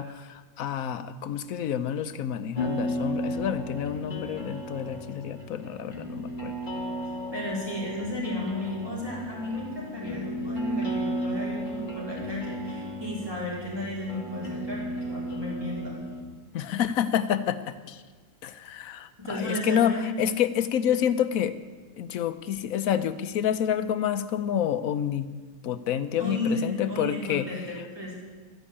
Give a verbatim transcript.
a, ¿cómo es que se llaman los que manejan la sombra? Eso también tiene un nombre dentro de la hechicería, pero no, la verdad no me acuerdo. Pero sí, eso sería muy, o sea, a mí me encantaría así poder caminar por ahí como por la calle y saber que nadie se me puede acercar porque va a comer mierda. Entonces Ay, por es que eso no, yo, es que, es que yo siento que yo quisiera, o sea, yo quisiera hacer algo más como omnipotente, omnipresente, omni- porque omnipotente me parece.